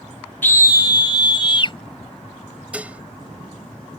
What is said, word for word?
(no speech)